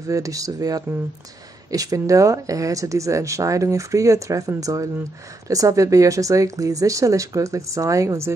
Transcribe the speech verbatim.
würdig zu werden. Ich finde, er hätte diese Entscheidung früher treffen sollen. Deshalb wird Beatrice Egli sicherlich glücklich sein und sich